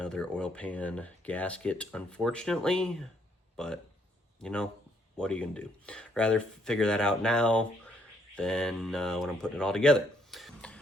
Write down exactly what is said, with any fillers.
Another oil pan gasket, unfortunately, but you know, what are you gonna do? Rather figure that out now than uh, when I'm putting it all together.